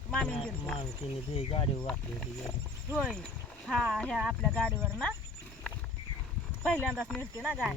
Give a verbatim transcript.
मामीने गाडीवर वाचली होती. होय, हा ह्या आपल्या गाडीवर ना पहिल्यांदाच निघते ना गाय.